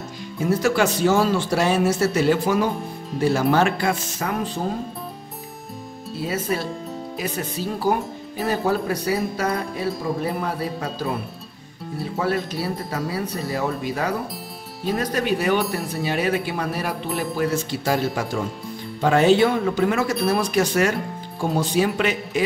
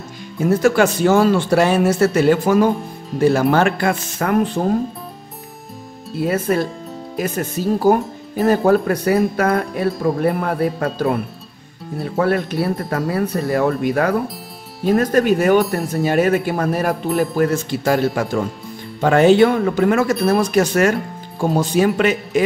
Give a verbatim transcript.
En esta ocasión nos traen este teléfono de la marca Samsung y es el ese cinco, en el cual presenta el problema de patrón, en el cual el cliente también se le ha olvidado, y en este video te enseñaré de qué manera tú le puedes quitar el patrón. Para ello, lo primero que tenemos que hacer, como siempre, es